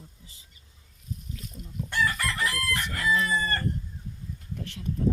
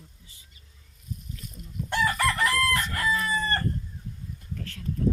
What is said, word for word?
Tapos, hindi ko na po pinapunta dito sa may, kaya siya dito na